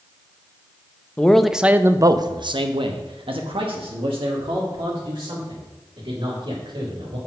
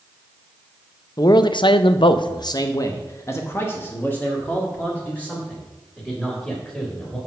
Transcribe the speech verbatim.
The world excited them both in the same way, as a crisis in which they were called upon to do something, they did not yet clearly know what.